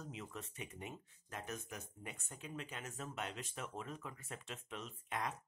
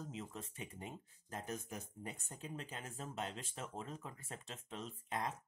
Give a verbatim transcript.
mucus thickening. That is the next second mechanism by which the oral contraceptive pills act